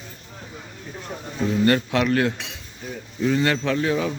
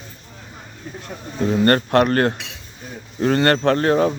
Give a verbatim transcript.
Ürünler parlıyor. Ürünler parlıyor abi.